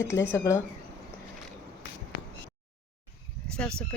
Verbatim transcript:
घेतलंय सगळं साफसफाई